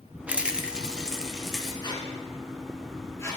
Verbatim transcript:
(no speech)